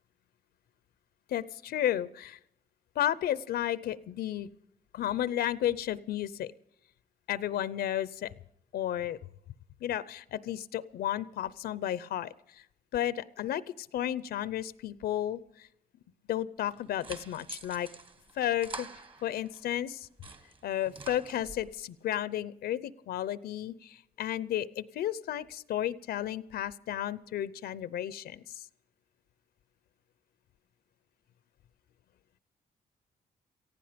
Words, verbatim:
That's true. Pop is like the common language of music. Everyone knows, or, you know, at least one pop song by heart. But I like exploring genres people don't talk about this much, like folk, for instance. Uh, folk has its grounding, earthy quality, and it, it feels like storytelling passed down through generations.